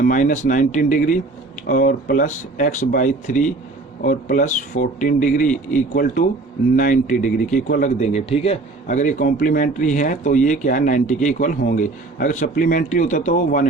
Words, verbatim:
Minus nineteen degree और plus x by three और plus fourteen degree equal to ninety degree के equal रख देंगे। ठीक है, अगर ये कॉम्प्लीमेंट्री है तो ये क्या है नाइन्टी के इक्वल होंगे। अगर सप्लीमेंट्री होता तो वन